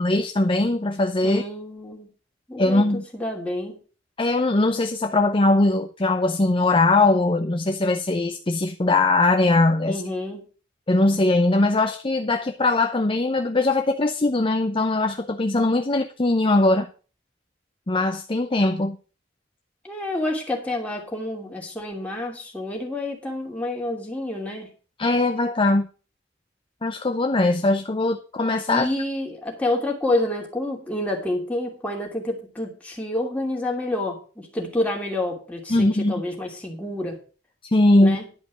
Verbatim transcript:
leite também pra fazer. Hum, Eu é, tu não, se dá bem. é, eu não sei se essa prova tem algo, tem algo assim oral, não sei se vai ser específico da área, assim, Uhum. eu não sei ainda, mas eu acho que daqui pra lá também meu bebê já vai ter crescido, né? Então eu acho que eu tô pensando muito nele pequenininho agora, mas tem tempo. É, eu acho que até lá, como é só em março, ele vai estar maiorzinho, né? É, vai tá. Acho que eu vou nessa, acho que eu vou começar. E até outra coisa, né? Como ainda tem tempo, ainda tem tempo de tu te organizar melhor, estruturar melhor, para te sentir Uhum. talvez mais segura, Sim, né?